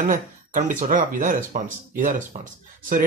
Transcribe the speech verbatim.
என்ன கண்டுபிடிச்சு சொல்றாங்க, அப்ப இதான் ரெஸ்பான்ஸ், இதான் ரெஸ்பான்ஸ். ஸோ